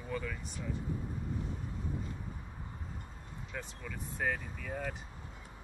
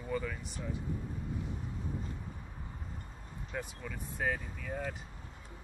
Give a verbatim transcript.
water inside. That's what it said in the ad.